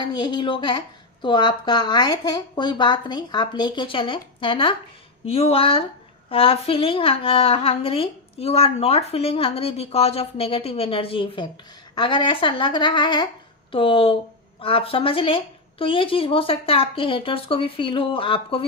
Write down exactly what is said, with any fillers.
यही लोग हैं, तो आपका आए थे, कोई बात नहीं, आप लेके चले, है ना। You are feeling hungry, you are not feeling hungry because of negative energy effect. अगर ऐसा लग रहा है तो आप समझ लें, तो ये चीज़ हो सकता है आपके हेटर्स को भी फील हो, आपको भी